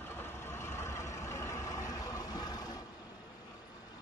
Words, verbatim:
(no speech)